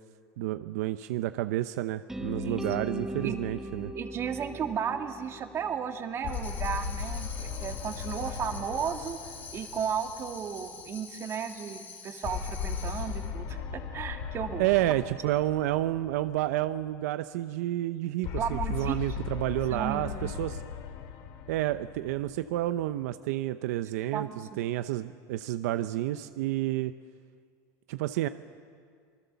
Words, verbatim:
do, doentinho da cabeça, né? Nos lugares, infelizmente, e, né? E dizem que o bar existe até hoje, né? O lugar, né? Que continua famoso e com alto índice, né? De pessoal frequentando e tudo. Que horror. É, tipo, é um, é um, é um, bar, é um lugar, assim, de, de rico, assim. Eu tive um amigo que trabalhou lá, as pessoas... É, eu não sei qual é o nome, mas tem trezentos, tem essas, esses barzinhos e... Tipo assim...